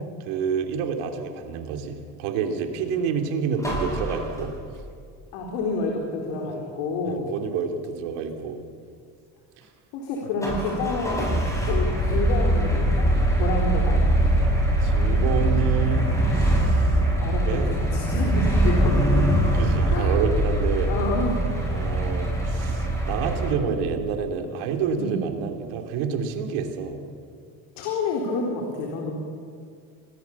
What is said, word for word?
그 일억을 나중에 받는 거지. 거기에 이제 피디님이 챙기는 돈도 들어가 있고. 아, 본인 월급도 들어가 있고. 네, 본인 월급도 들어가 있고. 혹시 그런 직장에 즐거운 보람보다 즐거운지 네? 그치, 어렵긴 한데 어, 나 같은 경우에는 옛날에는 아이돌들을 만나니까 그게 좀 신기했어. 처음에는 그런 것 같아요.